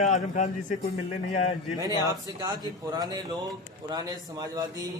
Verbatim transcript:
आजम खान जी से कोई मिलने नहीं आया? मैंने आपसे कहा कि पुराने लोग, पुराने समाजवादी